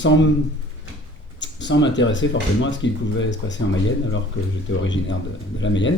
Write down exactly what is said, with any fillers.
sans, sans m'intéresser forcément à ce qu'il pouvait se passer en Mayenne, alors que j'étais originaire de, de la Mayenne.